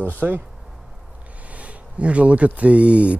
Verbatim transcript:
We'll see. Here's a look at the